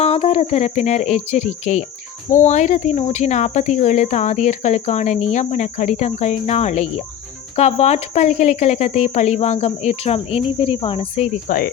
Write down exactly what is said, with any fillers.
ஆதார தரப்பினர் எச்சரிக்கை. மூவாயிரத்தி நூற்றி நாற்பத்தி ஏழு தாதியர்களுக்கான நியமன கடிதங்கள் நாளை. கவாட் பல்கலைக்கழகத்தை பழிவாங்கும் இற்றம். இனி விரிவான செய்திகள்.